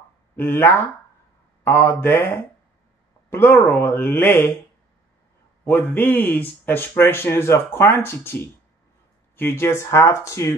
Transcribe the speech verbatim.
la, or the, plural, le, with these expressions of quantity. You just have to